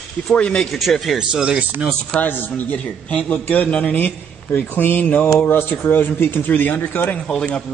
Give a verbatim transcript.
Before you make your trip here, so there's no surprises when you get here. Paint looked good and underneath, very clean, no rust or corrosion peeking through the undercoating, holding up